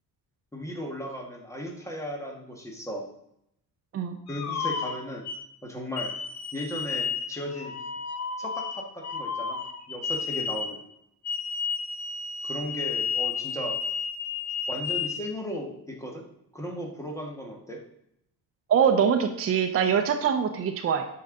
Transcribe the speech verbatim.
그 위로 올라가면 아유타야라는 곳이 있어. 응. 그곳에 가면은 정말 예전에 지어진 석가탑 같은 거 있잖아. 역사책에 나오는 그런 게 어 진짜 완전히 생으로 있거든. 그런 거 보러 가는 건 어때? 어, 너무 좋지. 나 열차 타는 거 되게 좋아해.